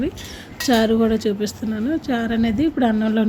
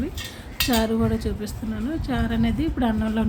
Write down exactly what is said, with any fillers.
చారు కూడా చూపిస్తున్నాను. చారు అనేది ఇప్పుడు అన్నంలో